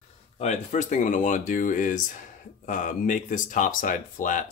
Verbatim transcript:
All right, the first thing I'm going to want to do is uh, make this top side flat.